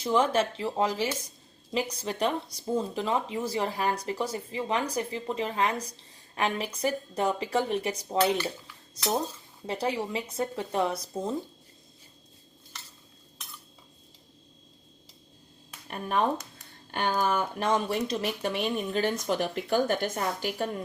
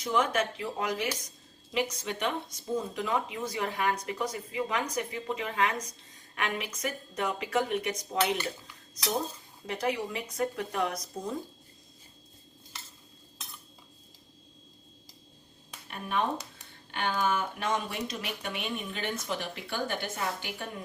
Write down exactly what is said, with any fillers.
Sure that you always mix with a spoon. Do not use your hands, because if you once if you put your hands and mix it, the pickle will get spoiled. So better you mix it with a spoon. And now uh, now I'm going to make the main ingredients for the pickle. That is, I have taken